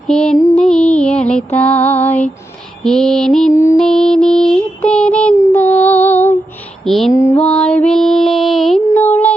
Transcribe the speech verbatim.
என்னை அழைத்தாய், ஏன் என்னை நீ தெரிந்தாய், என் வாழ்வில்